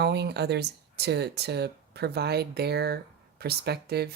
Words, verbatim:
allowing others to to provide their perspective